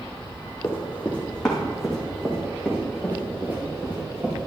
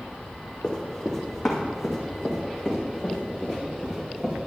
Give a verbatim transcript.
(no speech)